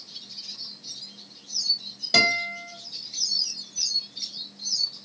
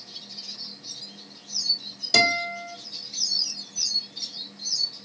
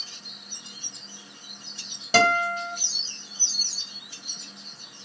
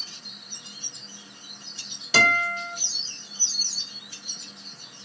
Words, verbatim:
(no speech)